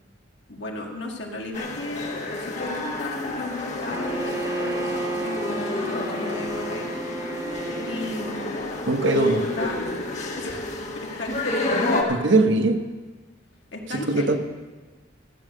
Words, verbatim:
Bueno, no sé, en realidad, eh, si tú estás hablando de los estadios, eh, bueno, yo nunca he ido de, de niño. Nunca he ido uno. Está, está el ¿Por qué te ríes? Está sí, porque está...